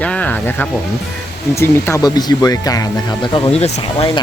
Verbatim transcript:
ย่านะครับผมจริงๆมีเตาบาร์บีคิวบริการนะครับแล้วก็ตรงนี้เป็นสระว่ายน้ำ